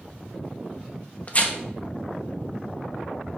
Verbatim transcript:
(no speech)